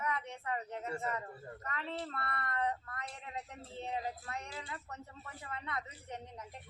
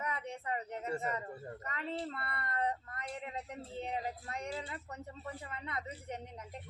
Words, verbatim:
చేశాడు జగన్ గారు. కానీ మా మా ఏరియాలో అయితే మీ ఏరియాలో అయితే మా ఏరియాలో కొంచెం కొంచెం అన్న అభివృద్ధి చెందింది. అంటే